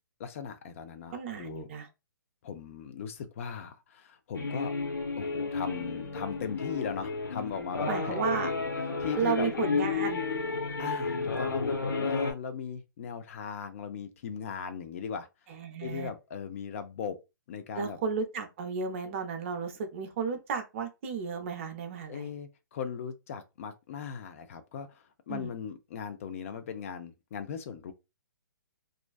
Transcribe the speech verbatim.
ลักษณะไอ้ตอนนั้นเนาก็ะ นานคืออยู่นะ ผมรู้สึกว่า ผมก็ โอ้โฮ ทำ ทำเต็มที่แล้วเนาะ ทำออกมาแบบ โอหมายค้ วามว่า ที่ ทเรี่าแบบ มีผลงาน อา ถูกต้อง เรามีผลงาน เรามีแนวทาง เรามีทีมงาน อย่างงี้ดีกว่า อที่ ที่แบา บ เอ่อ มีระบบในกาแรแบบ ล้วคนรู้จักเราเยอะไหม? ตอนนั้นเรารู้สึกมีคนรู้จักมักจี้เยอะไหมคะในมหาเลัย? ๊ คนรู้จักมักหน้าแหละครับ ก็มัน อืม มัน งานตรงนี้เนาะ มันเป็นงาน งานเพื่อส่วนรุก